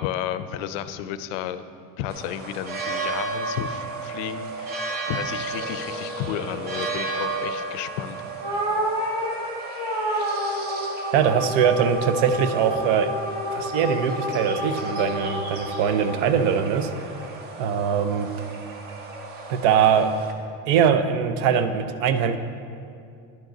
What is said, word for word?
Aber wenn du sagst, du willst da Platz irgendwie dann in einem Jahr hinzufliegen, hört sich richtig, richtig cool an. Da bin ich auch echt gespannt. Ja, da hast du ja dann tatsächlich auch äh, fast eher die Möglichkeit als ich, wenn deine, deine Freundin Thailänderin ist, ähm, da eher in Thailand mit Einheimischen